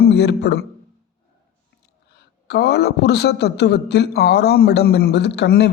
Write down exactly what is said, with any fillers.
ஏற்படும். காலபுருஷ தத்துவத்தில் ஆறாம் இடம் என்பது கன்னி